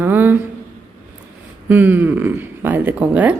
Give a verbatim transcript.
பார்த்துக்கோங்க.